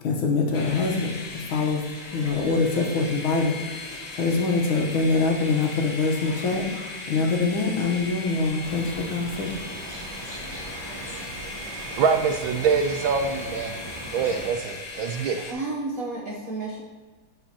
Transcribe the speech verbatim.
can submit to her husband, follow, you know, the order set forth in the Bible. So I just wanted to bring it up, and then I'll put a verse in the chat. And other than that, I'm enjoying you all. Thanks for coming. Right, Mister Dez, it's on you, man. Go ahead, let's, let's get it. I have an exclamation.